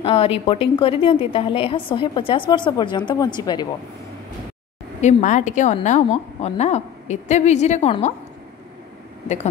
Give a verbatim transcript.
Reporting कर दियंती ताहले यह शहे पचास वर्ष पर्यंत बंची पारिबो। ए माँ टिके अनाओ मो अनाओ एते बिजी रे कोन मो देख